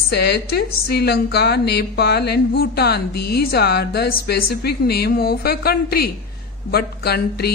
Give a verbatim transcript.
set Sri Lanka, Nepal and Bhutan. These are the specific name of a country. But country